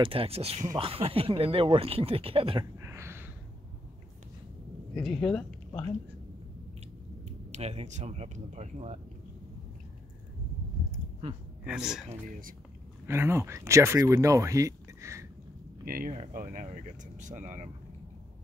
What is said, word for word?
Texas, fine, and they're working together. Did you hear that behind us? Yeah, I think someone up in the parking lot. Hmm. Yes. I, I don't know. Jeffrey would know. He. Yeah, you are. Oh, now we got some sun on him.